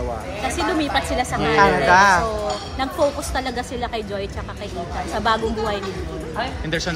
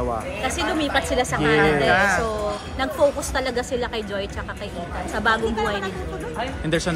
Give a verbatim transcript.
Kasi lumipat sila sa Canada. So, nag-focus talaga sila kay Joy at kay Ethan sa bagong buhay ni Joy.